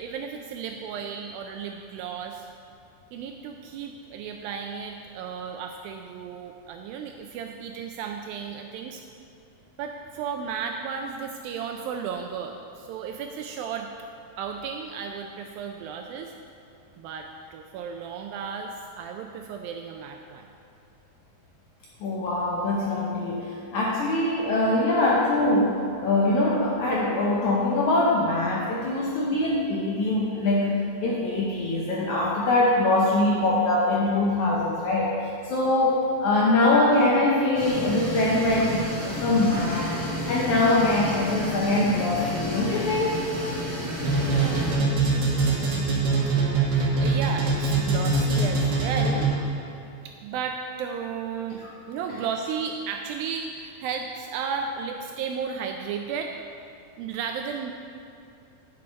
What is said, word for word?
Even if it's a lip oil or a lip gloss, you need to keep reapplying it uh, after you, uh, you know, if you have eaten something and things. But for matte ones, they stay on for longer. So if it's a short outing, I would prefer glosses. But for long hours, I would prefer wearing a matte one. Oh wow, that's lovely. Actually, uh, yeah, true. Uh, you know, and uh, talking about math, it used to be in eighteen, like in eighties, and after that, gloss really popped up in two thousands, right? So uh, now again, I feel the trend went from math, and now again, it is again glossy. Don't you think? Uh, yeah, it's glossy as well. But uh, you know, glossy actually helps our lips stay more hydrated rather than